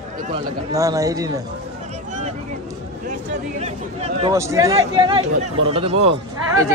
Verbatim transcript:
না না এইটি না বড়টা দেবো এই যে